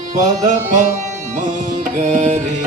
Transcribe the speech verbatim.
పద ప మ గ రి